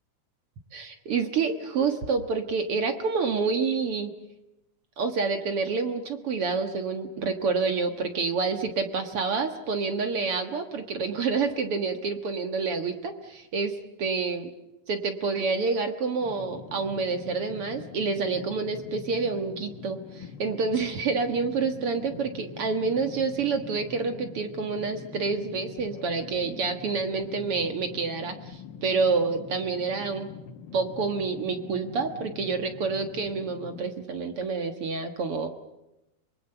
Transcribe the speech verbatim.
Es que justo porque era como muy, o sea, de tenerle mucho cuidado, según recuerdo yo, porque igual si te pasabas poniéndole agua, porque recuerdas que tenías que ir poniéndole agüita, este, se te podía llegar como a humedecer de más y le salía como una especie de honguito. Entonces era bien frustrante porque al menos yo sí lo tuve que repetir como unas tres veces para que ya finalmente me, me quedara, pero también era un poco mi, mi culpa, porque yo recuerdo que mi mamá precisamente me decía como